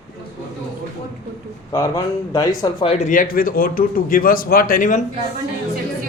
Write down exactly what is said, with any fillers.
Carbon disulfide react with O two to give us what, anyone? Carbon dioxide.